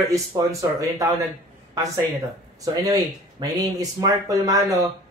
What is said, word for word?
is sponsor o yung tao nagpasa sa'yo nito. So anyway, my name is Mark Palmano.